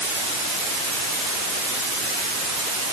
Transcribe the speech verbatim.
(no speech)